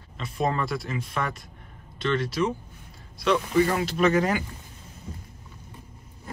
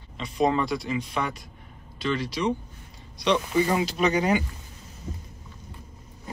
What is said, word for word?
and formatted in F A T thirty-two. So we're going to plug it in.